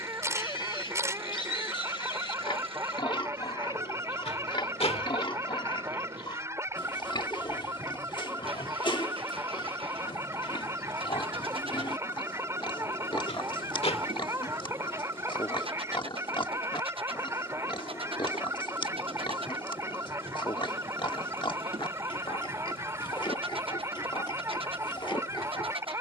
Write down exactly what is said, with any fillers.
(no speech)